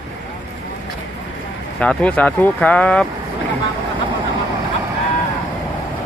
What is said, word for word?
สาธุสาธุครับ